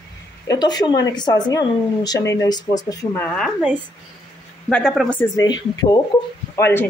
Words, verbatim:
Eu tô filmando aqui sozinha, eu não chamei meu esposo pra filmar, mas vai dar pra vocês verem um pouco. Olha, gente.